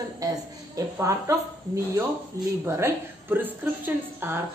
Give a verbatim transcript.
as a part of neoliberal prescriptions are